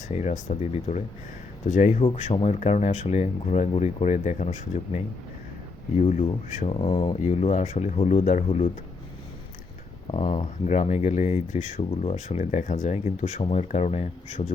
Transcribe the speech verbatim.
এই রাস্তা দিয়ে ভিতরে। তো যাই হোক, সময়ের কারণে আসলে ঘোরাঘুরি করে দেখানোর সুযোগ নেই। ইউলু ইউলু আসলে হলুদ আর হলুদ, গ্রামে গেলে এই দৃশ্যগুলো আসলে দেখা যায়, কিন্তু সময়ের কারণে সুযোগ